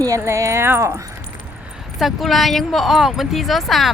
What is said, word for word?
เนียนแล้วซากุระยังบ่ออกวันที่ยี่สิบสาม